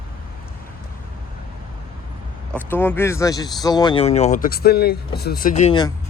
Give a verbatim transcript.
Автомобіль, значить, в салоні у нього текстильний сидіння.